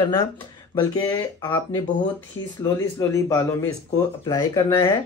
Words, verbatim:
करना, बल्कि आपने बहुत ही स्लोली स्लोली बालों में इसको अप्लाई करना है।